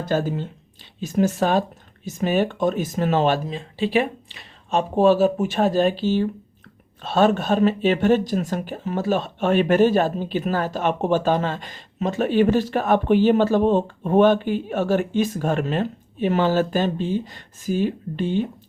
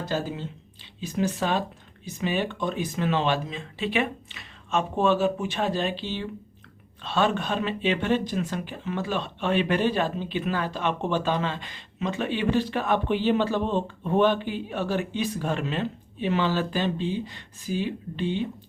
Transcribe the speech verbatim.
पाँच आदमी है, इसमें सात, इसमें एक और इसमें नौ आदमी है। ठीक है, आपको अगर पूछा जाए कि हर घर में एवरेज जनसंख्या मतलब एवरेज आदमी कितना है तो आपको बताना है। मतलब एवरेज का आपको ये मतलब हुआ कि अगर इस घर में ये मान लेते हैं बी सी डी